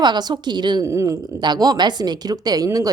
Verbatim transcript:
화가 속히 이른다고 말씀에 기록되어 있는 것입니다.